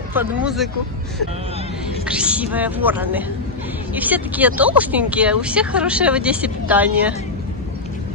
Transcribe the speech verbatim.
под музыку. Красивые вороны. И все такие толстенькие, у всех хорошее в Одессе питание.